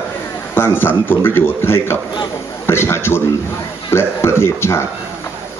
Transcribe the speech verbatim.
สร้างสรรค์ผลประโยชน์ให้กับประชาชนและประเทศชาติ